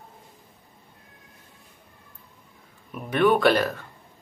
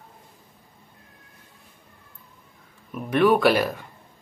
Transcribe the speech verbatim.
blue color.